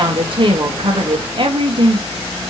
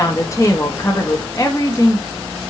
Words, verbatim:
on the table covered with everything